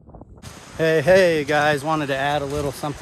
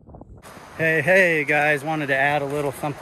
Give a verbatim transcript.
Hey, hey guys, wanted to add a little something